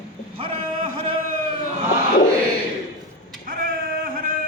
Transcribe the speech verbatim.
हर हर